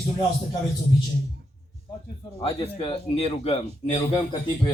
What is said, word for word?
dumneavoastră că aveți obicei. Haideți că ne rugăm, ne rugăm că timpul